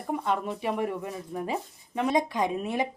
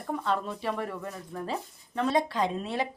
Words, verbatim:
അറുന്നൂറ്റി അമ്പത് രൂപയാണ് കിട്ടുന്നത്. നമ്മളെ കരിനീല